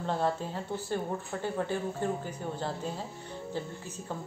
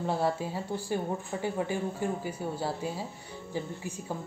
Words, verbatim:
लगाते हैं तो उससे होंठ फटे फटे रूखे रूखे से हो जाते हैं। जब भी किसी कम